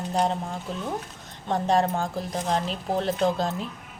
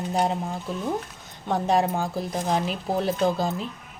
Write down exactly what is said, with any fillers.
మందారం ఆకులు మందారం ఆకులతో కానీ పూలతో కానీ